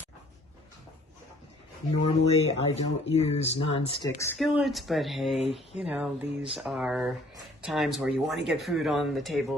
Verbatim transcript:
Normally I don't use non-stick skillets, but hey, you know, these are times where you want to get food on the table.